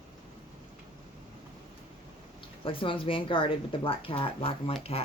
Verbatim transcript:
Like someone's being guarded with the black cat, black and white cat.